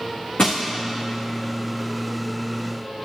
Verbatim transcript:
(no speech)